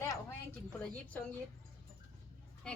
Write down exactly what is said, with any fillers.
แล้วเขายังกินคนละยิบสองยิบ